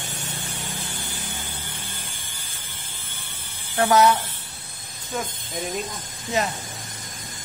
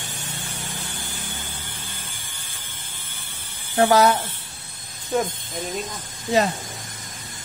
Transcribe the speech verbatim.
Coba, Sur, dari ini kan? Iya.